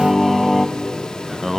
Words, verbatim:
(no speech)